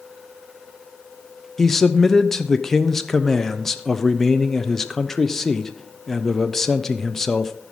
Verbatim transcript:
He submitted to the king's commands of remaining at his country seat and of absenting himself